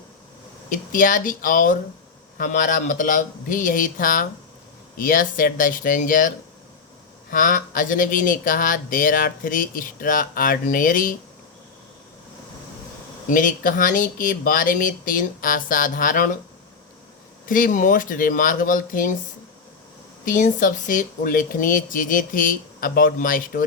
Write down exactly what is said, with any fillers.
इत्यादि। और हमारा मतलब भी यही था। यस सेड द स्ट्रेंजर, हाँ अजनबी ने कहा। There are three extra ordinary, मेरी कहानी के बारे में तीन असाधारण। थ्री मोस्ट रिमार्केबल थिंग्स, तीन सबसे उल्लेखनीय चीज़ें थी अबाउट माई स्टोरी।